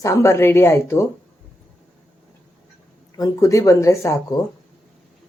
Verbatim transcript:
Sambar ready ಆಯಿತು. ಒಂದು ಕುದಿ ಬಂದರೆ ಸಾಕು.